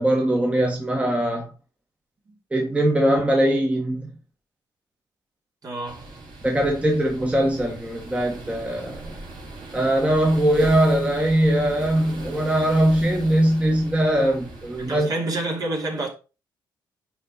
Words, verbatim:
برضه أغنية اسمها اتنين بمقام ملايين. اه ده كان التتر في مسلسل من بتاعت آه، أنا وأخويا على الأيام وما نعرفش الاستسلام. انت بتحب شكلك كده بتحب